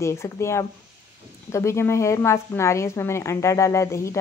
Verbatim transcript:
देख सकते हैं आप। तो अभी जो मैं हेयर मास्क बना रही हूँ उसमें मैंने अंडा डाला है, दही